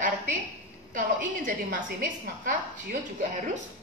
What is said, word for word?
Berarti kalau ingin jadi masinis, maka Gio juga harus